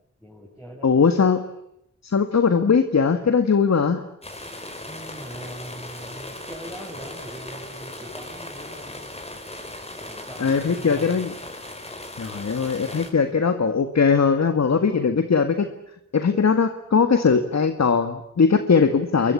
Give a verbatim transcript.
Ủa sao sao lúc đó mình không biết vậy? Cái đó vui mà. Ê, em thấy chơi cái đó, trời ơi, em thấy chơi cái đó còn ok hơn á, mà có biết thì đừng có chơi mấy cái, em thấy cái đó nó có cái sự an toàn, đi cáp treo thì cũng sợ.